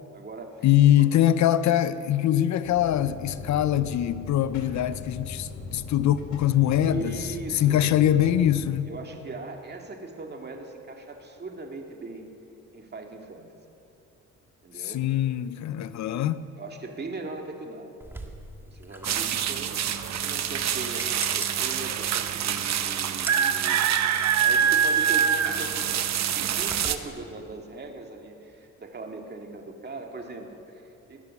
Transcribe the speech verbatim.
E tem aquela até, inclusive aquela escala de probabilidades que a gente es- estudou com as moedas, se Isso, encaixaria bem nisso, né? eu acho que a, essa questão da moeda se encaixa absurdamente bem em Fighting Fantasy, entendeu? Sim, cara. Aham. Eu acho que é bem melhor até que o dado. Isso eu já vou dizer porque eu não testei ainda, testei essa parte de, de... Aí você pode ter algumas pessoas que fugir um pouco do- da- das regras ali, daquela mecânica do cara. Por exemplo, e-